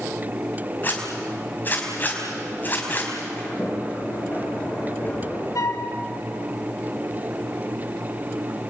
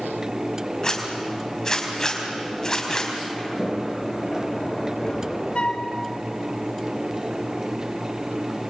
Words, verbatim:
(no speech)